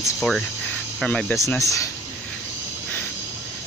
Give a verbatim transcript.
for for my business.